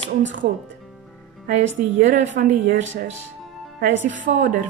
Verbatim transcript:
is ons God. Hy is die Here van die heersers. Hy is die Vader